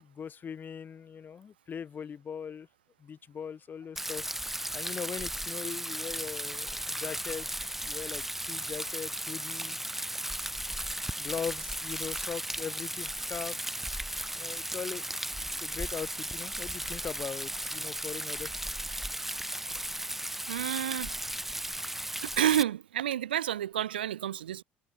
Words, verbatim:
go swimming, you know, play volleyball, beach balls, all those stuff. And you know, when it's snowy, you wear your jacket, you wear like two jackets, hoodie, gloves, you know, socks, everything, scarf. Uh, it's all a, it's a great outfit, you know. What do you think about, you know, foreign weather? Mm, I mean, it depends on the country when it comes to this.